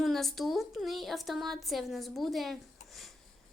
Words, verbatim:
Наступний автомат це в нас буде